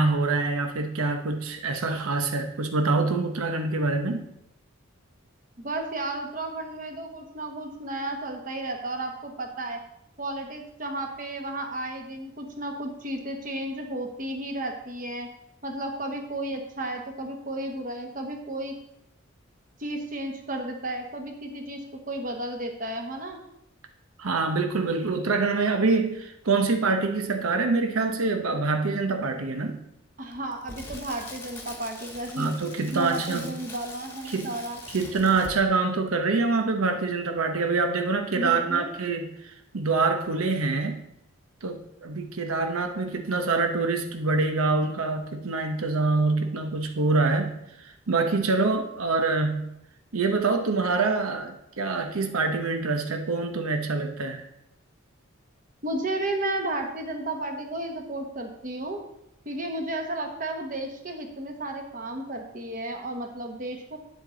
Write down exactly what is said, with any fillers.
हो रहा है या फिर क्या कुछ ऐसा खास है? कुछ बताओ तुम उत्तराखंड के बारे में। बस यार उत्तराखंड में तो कुछ ना कुछ नया चलता ही रहता है, और आपको पता है पॉलिटिक्स जहाँ पे वहाँ आए दिन कुछ ना कुछ चीजें चेंज होती ही रहती है। मतलब कभी कोई अच्छा है तो कभी कोई बुरा है, कभी कोई चीज चेंज कर देता है, कभी किसी चीज को कोई बदल देता है है ना। हाँ बिल्कुल बिल्कुल, उत्तराखंड में अभी कौन सी पार्टी की सरकार है? मेरे ख्याल से भा- भारतीय जनता पार्टी है ना। हाँ अभी तो भारतीय जनता पार्टी का ही हाँ तो कितना अच्छा, गठबंधन बना है कि, सारा। कितना अच्छा काम तो कर रही है वहां पे भारतीय जनता पार्टी। अभी आप देखो ना, केदारनाथ बिल्कुल। के द्वार खुले हैं, तो अभी केदारनाथ में कितना सारा टूरिस्ट बढ़ेगा, उनका कितना इंतजाम और कितना कुछ हो रहा है। बाकी चलो, और ये बताओ तुम्हारा क्या, किस पार्टी में इंटरेस्ट है, कौन तुम्हें अच्छा लगता है? मुझे भी, मैं भारतीय जनता पार्टी को ही सपोर्ट करती हूँ, क्योंकि मुझे ऐसा लगता है वो देश के हित में सारे काम करती है, और मतलब देश को